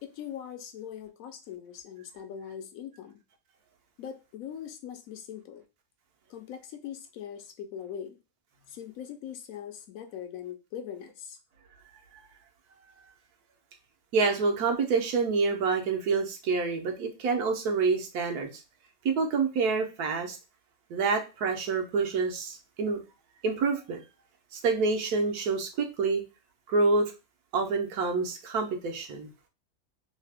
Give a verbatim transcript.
It rewards loyal customers and stabilized income. But rules must be simple. Complexity scares people away. Simplicity sells better than cleverness. Yes, well, competition nearby can feel scary, but it can also raise standards. People compare fast. That pressure pushes in improvement. Stagnation shows quickly, growth often comes competition.